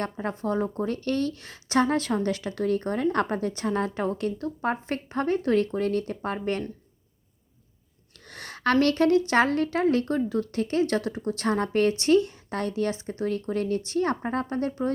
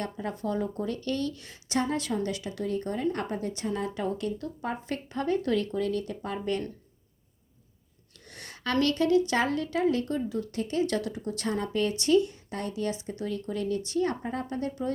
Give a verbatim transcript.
আপনারা ফলো করে এই ছানার সন্দেশটা তৈরি করেন, আপনাদের ছানাটাও কিন্তু পারফেক্টভাবে তৈরি করে নিতে পারবেন। আমি এখানে চার লিটার লিকুইড দুধ থেকে যতটুকু ছানা পেয়েছি তাই দিয়ে আজকে তৈরি করে নিচ্ছি। আপনারা আপনাদের